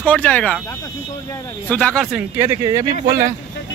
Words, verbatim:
Court जाएगा, सुधाकर सिंह। ये देखिए ये भी बोल रहे हैं।